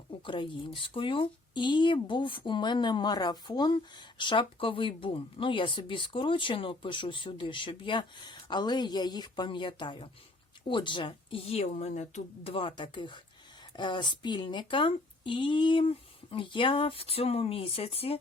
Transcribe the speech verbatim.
українською. І був у мене марафон «Шапковий бум». Ну, я собі скорочено пишу сюди, щоб я, але я їх пам'ятаю. Отже, є у мене тут два таких е, спільника. І я в цьому місяці